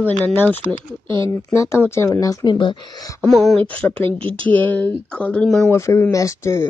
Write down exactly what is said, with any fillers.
an announcement, and it's not that much of an announcement, but I'm gonna only start playing G T A, Call of Duty Modern Warfare Remastered.